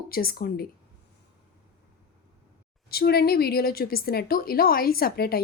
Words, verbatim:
Cook చేసుకోండి. చూడండి వీడియోలో చూపిస్తున్నట్టు ఇలా ఆయిల్ సపరేట్ అయ్యి